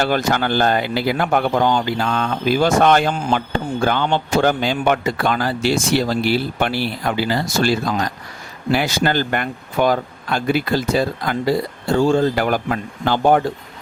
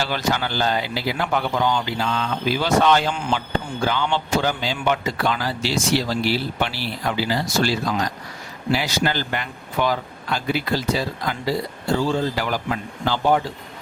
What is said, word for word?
தகவல் சேனலில் இன்றைக்கி என்ன பார்க்க போகிறோம் அப்படின்னா, விவசாயம் மற்றும் கிராமப்புற மேம்பாட்டுக்கான தேசிய வங்கியில் பணி அப்படின்னு சொல்லியிருக்காங்க. National bank for agriculture and rural development NABARD